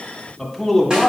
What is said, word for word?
a pool of water.